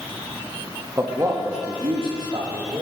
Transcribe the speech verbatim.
But what was the use of that?